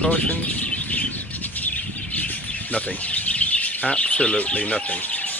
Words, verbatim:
potions. Nothing. Absolutely nothing.